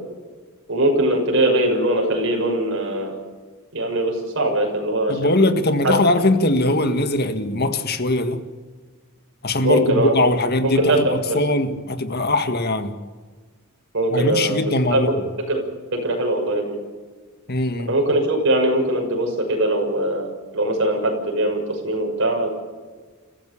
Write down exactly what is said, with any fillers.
وممكن لما تلاقي غير اللون اخليه لون آه، يعني بس صعب يعني اللي هو طب بقول عشان لك، طب ما تاخد، عارف انت اللي هو الازرق المطفي شويه ده، عشان برضه ممكن البقع اه والحاجات دي ممكن بتاعت ابدا بس الاطفال هتبقى احلى يعني. ممكن هيمشي آه، جدا بس مع لا بعض. فكرة فكرة حلوة والله. أنا امم. ممكن أشوف يعني ممكن أدي بصة كده لو لو مثلا حد بيعمل تصميم وبتاع